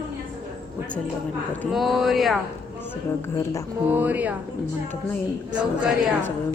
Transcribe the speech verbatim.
उचललं गणपती मोरया. सगळं घर दाखवून म्हणतात ना, सगळं